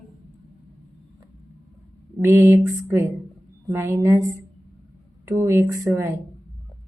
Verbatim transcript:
બે x square minus two x Y